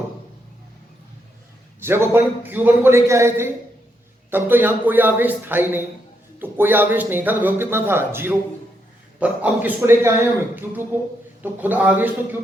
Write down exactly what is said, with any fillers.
जब upon Q one को लेके आए थे तब तो यहां कोई आवेश था ही नहीं, तो कोई आवेश नहीं था तो वो कितना था, जीरो। पर अब किसको लेके आए हैं हम, क्यू टू को, तो खुद आवेश तो क्यू